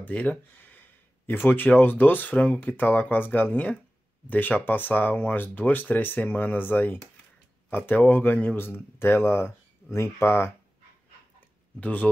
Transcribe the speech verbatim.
E vou tirar os dois frangos que tá lá com as galinhas. Deixar passar umas duas, três semanas aí. Até o organismo dela limpar dos outros.